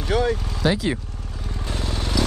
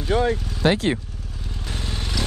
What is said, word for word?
Enjoy. Thank you.